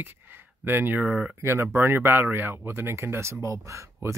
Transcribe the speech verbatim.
then you're going to burn your battery out with an incandescent bulb. With